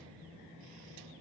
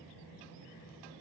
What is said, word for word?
(no speech)